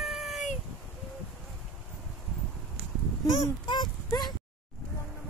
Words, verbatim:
Bye.